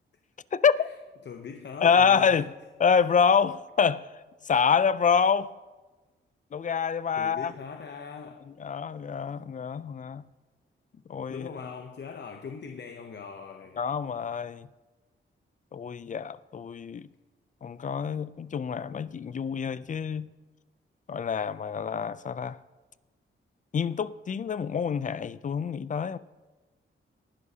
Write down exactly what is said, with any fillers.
Tôi biết hết. ê ê bro, sợ đó bro, đâu ra cho Tôi ba. biết hết á. Ngã ngã ngã ngã Đúng tôi. không ông? Chết rồi, trúng tim đen ông rồi. Có mà, tôi dạ tôi không có, nói chung là nói chuyện vui thôi chứ, gọi là mà là sao ta, nghiêm túc tiến tới một mối quan hệ thì tôi không nghĩ tới.